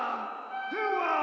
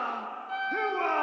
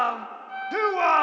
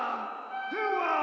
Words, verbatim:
Two